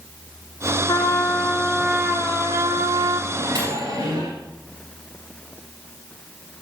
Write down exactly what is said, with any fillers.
(no speech)